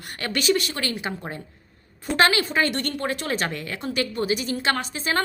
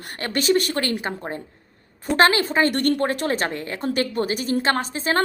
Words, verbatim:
বেশি বেশি করে ইনকাম করেন। ফুটানি ফুটানি দুই দিন পরে চলে যাবে। এখন দেখবো যে ইনকাম আসতেছে না